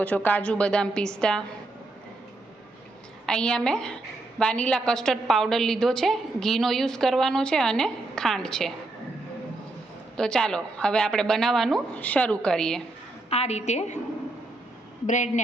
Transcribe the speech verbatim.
છો કાજુ બદામ પિસ્તા। અહીંયા મેં વાનીલા કસ્ટર્ડ પાવડર લીધો છે, ઘીનો યુઝ કરવાનો છે અને ખાંડ છે। તો ચાલો હવે આપણે બનાવવાનું શરૂ કરીએ। આ રીતે બ્રેડને